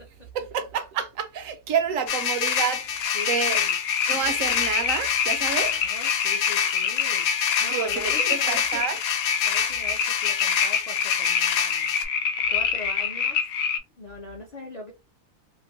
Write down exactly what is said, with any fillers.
Quiero la comodidad de no hacer nada, ¿ya sabes? Sí, sí, sí. No, bueno, hay que cantar. La última vez que fui a cantar fue hace como cuatro años. No, no, no sabes lo que...